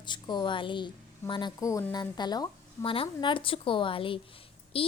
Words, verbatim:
నడుచుకోవాలి. మనకు ఉన్నంతలో మనం నడుచుకోవాలి. ఈ